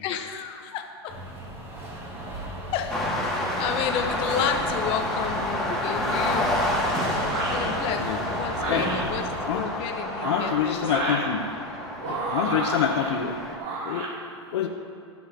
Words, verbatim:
I mean, with the land to walk on, we like what's going on, what's prepared in I want to register my India. company. I want to register my company. What,